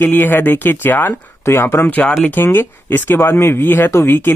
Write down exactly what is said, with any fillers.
के लिए है देखिए चार, तो यहाँ पर हम चार लिखेंगे। इसके बाद में v है तो v के